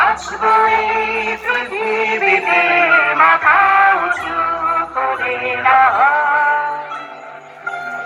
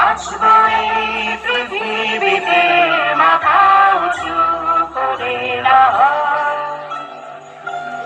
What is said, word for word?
মাথা উঁচু করে না